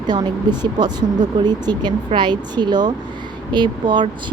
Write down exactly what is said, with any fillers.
অনেক বেশি পছন্দ করি। চিকেন ফ্রাই ছিল, এরপর